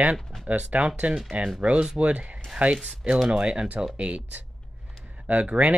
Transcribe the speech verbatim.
uh, Staunton and Rosewood Heights, Illinois until eight. Uh, Granite